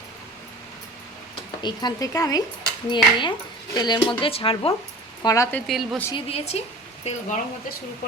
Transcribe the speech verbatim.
এইখান থেকে আমি নিয়ে নিয়ে তেলের মধ্যে ছাড়বো। কড়াতে তেল বসিয়ে দিয়েছি, তেল গরম হতে শুরু করে